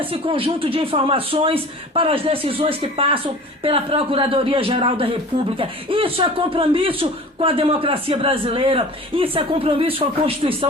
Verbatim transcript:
esse conjunto de informações para as decisões que passam pela Procuradoria-Geral da República. Isso é compromisso com a democracia brasileira, isso é compromisso com a Constituição